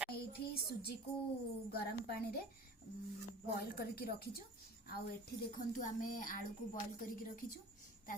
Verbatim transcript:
एठी सुजी को गरम पानी रे बॉईल करके रखीचु। आउ एठी देखंतु आमे आलू को बॉईल करके रखीचु।